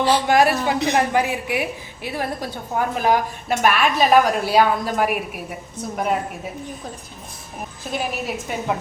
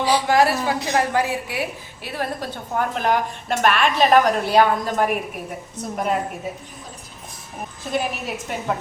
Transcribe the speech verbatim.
Marriage function அது மாதிரி இருக்கு. இது வந்து கொஞ்சம் ஃபார்மலா நம்ம ஆட்ல எல்லாம் வரும் இல்லையா, அந்த மாதிரி இருக்கு. இது சூப்பரா இருக்கு. இது சுகன்யா நீ இது எக்ஸ்பிளைன் பண்ணு.